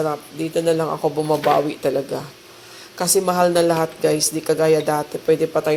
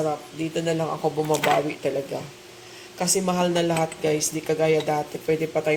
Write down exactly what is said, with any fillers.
Dito na lang ako bumabawi talaga. Kasi mahal na lahat guys, di kagaya dati. Pwede pa tayo